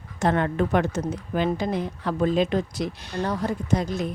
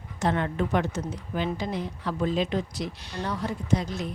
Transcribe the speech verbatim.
తను అడ్డుపడుతుంది. వెంటనే ఆ బుల్లెట్ వచ్చి మనోహర్కి తగిలి